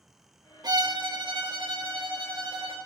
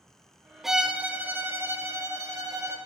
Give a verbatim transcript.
(no speech)